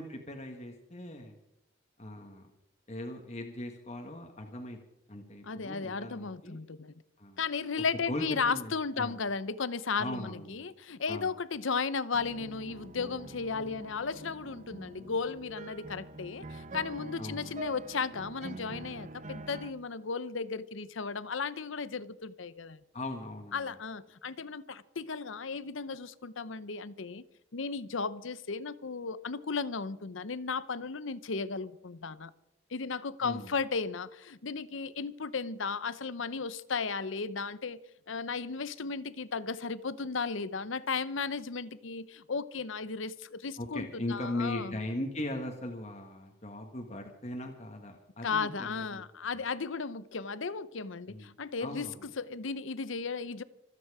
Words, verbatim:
Prepare అయ్యి చేస్తే ఆహ్, ఏదో ఏది జేసుకోవాలో అర్థమైద్ది. అంటే అదే. ఇప్పుడు అదే. అర్థమవుతూ ఉదాహరణకి ఉంటుందండి. ఆహ్, కానీ ఒక రిలేటెడ్‌వి గోల్ రాస్తూ పెట్టుకున్నాం. ఉంటాం ఆ! కదండీ కొన్ని సార్లు మనకి. అవునవును. ఏదో అవును. ఒకటి జాయిన్ అవ్వాలి నేను, ఈ ఉద్యోగం చేయాలి అనే ఆలోచన గూడా ఉంటుందండి. గోల్ మీరన్నది కరెక్టే. కానీ ముందు చిన్న అవును. చిన్నవి వచ్చాక మనం జాయిన్ అయ్యాక పెద్దది మన గోల్ దగ్గరికి రీచ్ అవ్వడం అలాంటివి గూడా జరుగుతుంటాయి గదండీ. అలా అవునవునండి. ఆ! అంటే మనం ప్రాక్టికల్‌గా ఏ విధంగా చూసుకుంటామండి అంటే, నేను ఈ జాబ్ చేస్తే నాకు అనుకూలంగా ఉంటుందా? నేను నా పనులు నేను చేయగలుగుకుంటానా? ఇది నాకు హ్మ్. కంఫర్టేనా? దీనికి ఇన్‌పుట్ ఎంత? అసలు మనీ వస్తాయా? లేదా? అంటే ఆహ్, నా ఇన్వెస్ట్‌మెంట్‌కి తగ్గ సరిపోతుందా? లేదా? నా టైమ్ మేనేజ్‌మెంట్‌కి ఓకేనా? ఇది రిస్క్ రిస్క్ ఓకే. ఉంటుందా? ఇంకా మీ ఆ! టైంకి అదసలు ఆ జాబ్ వర్తేనా కాదా? అది కాదా? ఆ! అది, తెలుసుకోవాల్సింది. అది గూడా ముఖ్యం. అదే ముఖ్యమండి. హ్మ్. అంటే అవునవును. రిస్క్స్ దీని ఇది జేయ ఈ జా